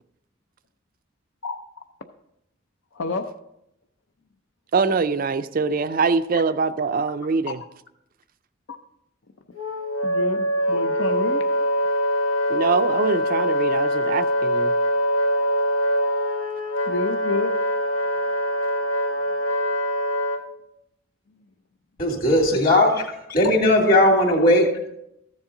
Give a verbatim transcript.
Hello? Oh, no, you're not. You're still there. How do you feel about the um reading? Good. What, you trying to read? No, I wasn't trying to read. I was just asking you. Good, good. It was good. So y'all, let me know if y'all want to wait